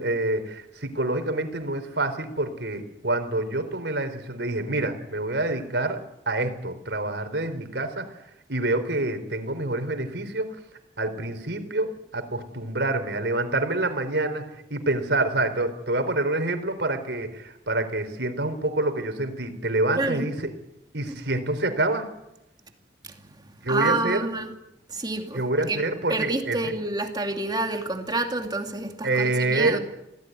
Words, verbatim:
Eh, psicológicamente no es fácil porque cuando yo tomé la decisión de dije, mira, me voy a dedicar a esto, trabajar desde mi casa y veo que tengo mejores beneficios, al principio acostumbrarme a levantarme en la mañana y pensar, ¿sabes? Te, te voy a poner un ejemplo para que, para que sientas un poco lo que yo sentí. Te levantas bueno. y dices, ¿y si esto se acaba? ¿Qué voy ah. a hacer? Sí, ¿qué voy a hacer? Porque perdiste ese... la estabilidad del contrato, entonces estás con ese miedo.